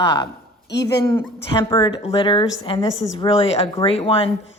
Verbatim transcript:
uh, even tempered litters, and this is really a great one